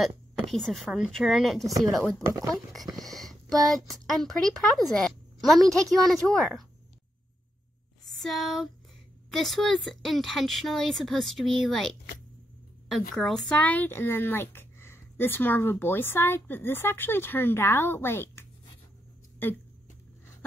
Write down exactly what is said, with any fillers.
a piece of furniture in it to see what it would look like, but I'm pretty proud of it. Let me take you on a tour. So this was intentionally supposed to be like a girl side, and then like this more of a boy side, but this actually turned out like a